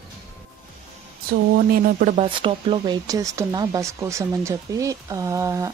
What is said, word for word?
So నేను ఇప్పుడు bus స్టాప్లో wait చేస్తున్నా బస్ కోసం అని చెప్పి.